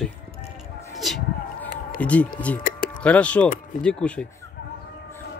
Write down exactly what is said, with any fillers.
Иди, иди. Хорошо, иди кушай.